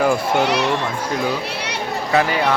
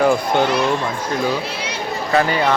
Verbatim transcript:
వస్తారు మనుషులు కానీ